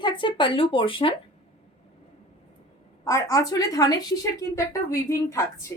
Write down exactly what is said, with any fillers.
থাকছে পাল্লু পোর্শন, আর আঁচলে ধানের শীষের কিন্তু একটা উইভিং থাকছে।